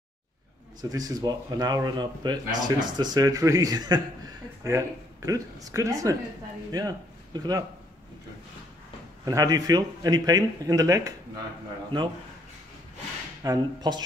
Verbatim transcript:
So this is what, an hour and a bit now since now. the surgery? It's great. Yeah, good. It's good, yeah, isn't it? Yeah, look at that. Okay. And how do you feel? Any pain in the leg? No, no. No? And posture?